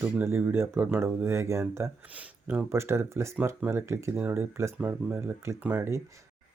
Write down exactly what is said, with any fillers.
ಯೂಟ್ಯೂಬ್ನಲ್ಲಿ video upload ಮಾಡುವುದು ಹೇಗೆ ಅಂತ. ಫಸ್ಟ್ ಅದು ಪ್ಲಸ್ ಮಾರ್ಕ್ ಮೇಲೆ ಕ್ಲಿಕ್ ಇದೆ ನೋಡಿ, ಪ್ಲಸ್ ಮಾರ್ಕ್ ಮೇಲೆ ಕ್ಲಿಕ್ ಮಾಡಿ